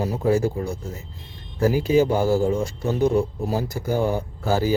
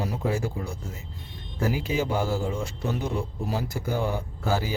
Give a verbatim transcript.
ಕಳೆದುಕೊಳ್ಳುತ್ತದೆ. ತನಿಖೆಯ ಭಾಗಗಳು ಅಷ್ಟೊಂದು ರೋಮಾಂಚಕಾರಿಯಾಗಿ